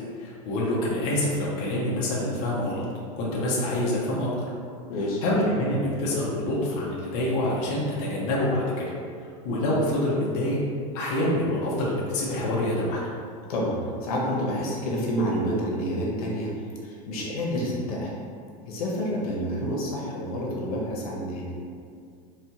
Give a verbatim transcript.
وقُل له أنا آسف لو كلامي مثلًا اتفهم غلط، كنت بس عايز أفهم أكتر. ماشي. حاول كمان إنك تسأل بلطف عن اللي ضايقه علشان تتجنبه بعد كده، ولو فضل متضايق أحيانًا بيبقى الأفضل إنك تسيب الحوار يهدى لوحده. طبعًا، ساعات برضه باحس كده في معلومات عن ديانات تانية مش قادر أصدقها، إزاي أفرق بين المعلومة الصح والغلط وأنا بابحث عن دين؟